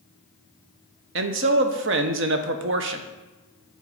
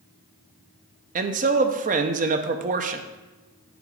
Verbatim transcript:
And so of friends in a proportion.